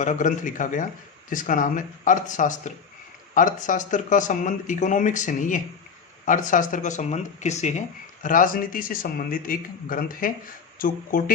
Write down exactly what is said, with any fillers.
द्वारा ग्रंथ लिखा गया जिसका नाम है अर्थशास्त्र। अर्थशास्त्र का संबंध इकोनॉमिक्स से नहीं है, अर्थशास्त्र का संबंध किससे है? राजनीति से संबंधित एक ग्रंथ है जो कोटे